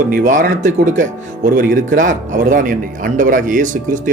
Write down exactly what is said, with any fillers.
நிவாரணத்தை கொடுக்க ஒருவர் இருக்கிறார். அவர்தான் என்னை ஆண்டவராகிய இயேசு கிறிஸ்து